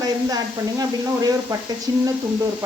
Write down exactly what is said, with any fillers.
இருந்து ஆட் பண்ணிங்க அப்படின்னா ஒரே ஒரு பட்டை சின்ன துண்டு ஒரு